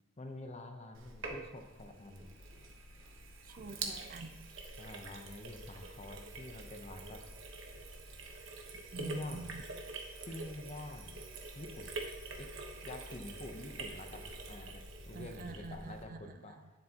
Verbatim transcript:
มันมีร้านร้านที่โชว์ของมันโชว์ตัวอันร้านนี้อยู่สามซอยที่มันเป็นร้านแบบปิ้งย่างปิ้งย่างญี่ปุ่นยากิญี่ปุ่นญี่ปุ่นแล้วกันอ่าเรื่องนี้เป็นแบบน่าจะคุ้นปะ